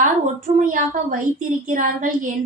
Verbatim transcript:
யார் ஒற்றுமையாக வைத்திருக்கிறார்கள் என்று